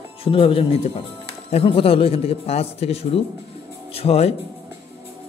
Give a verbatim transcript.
সুন্দরভাবে যেন নিতে পারো। এখন কথা হলো এখান থেকে পাঁচ থেকে শুরু, ছয়